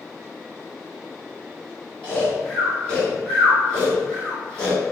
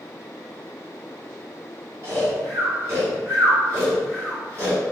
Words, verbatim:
(no speech)